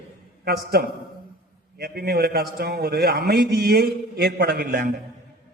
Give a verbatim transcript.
கஷ்டம், எப்பயுமே ஒரு கஷ்டம், ஒரு அமைதியே ஏற்படவில்லை. அங்க